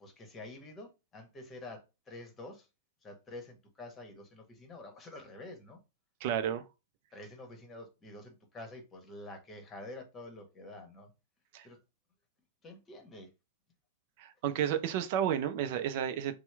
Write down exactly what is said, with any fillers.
pues que sea híbrido. Antes era tres dos, o sea, tres en tu casa y dos en la oficina, ahora va a ser al revés, ¿no? Claro. Tres en la oficina y dos en tu casa y pues la quejadera todo lo que da, ¿no? Pero se entiende. Aunque eso, eso está bueno, esa, esa, ese